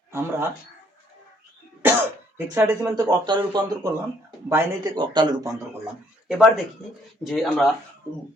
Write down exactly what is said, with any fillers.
আমরা হেক্সাডেসিমাল থেকে অক্টালে রূপান্তর করলাম, বাইনারি থেকে অক্টালে রূপান্তর করলাম। এবার দেখি যে আমরা